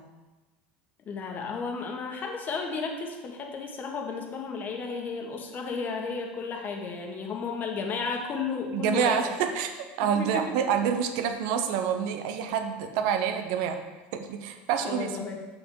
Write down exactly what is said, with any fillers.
لا، لأ، هو ما ما حدش أوي بيركّز في الحتّة دي الصراحة، وبالنسبة لهم العيلة هي، هي الأسرة، هي، هي كل حاجة، يعني هم، هم الجماعة كُلّه كُلّه الجماعة واحد. عند عند عندنا مشكلة في مصر لمّا بنلاقي أي حد تبع العيلة الجماعة ما ينفعش آه نقول والله. اسمه.